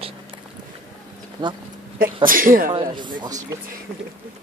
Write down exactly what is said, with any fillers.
No.